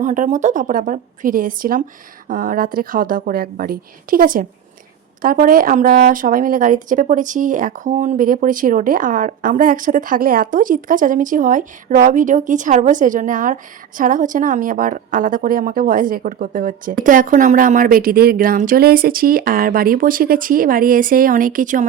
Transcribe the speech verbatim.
ঘন্টার মতো, তারপর আবার ফিরে এসেছিলাম রাত্রে খাওয়া দাওয়া করে একবারই। ঠিক আছে, তারপরে আমরা সবাই মিলে গাড়িতে চেপে পড়েছি, এখন বেরিয়ে পড়েছি রোডে। আর আমরা একসাথে থাকলে এত চিৎকার চেঁচামেচি হয়, র ভিডিও কি ছাড়বো সেই জন্য আর ছাড়া হচ্ছে না, আমি আবার আলাদা করে আমাকে ভয়েস রেকর্ড করতে হচ্ছে। তো এখন আমরা আমার বেটিদের গ্রাম চলে এসেছি আর বাড়ি পৌঁছে গেছি। বাড়ি এসে অনেক কিছু